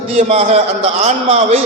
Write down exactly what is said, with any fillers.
சத்தியமாக அந்த ஆன்மாவை